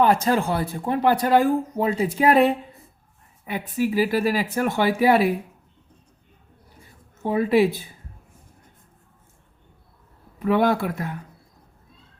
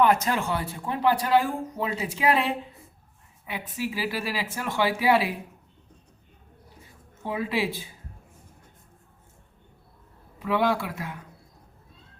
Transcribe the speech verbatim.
પાછળ હોય છે. કોણ પાછળ આવ્યું? વોલ્ટેજ. ક્યારે? એક્સી ગ્રેટર દેન એક્સએલ હોય ત્યારે વોલ્ટેજ પ્રવાહ કરતાં